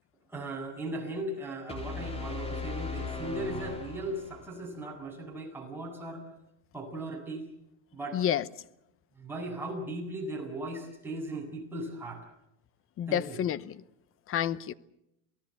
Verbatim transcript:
Uh, in the end, uh, uh, what I want to say is singer is a real success is not measured by awards or popularity, but Yes, by how deeply their voice stays in people's heart. Thank you. definitely. Thank you.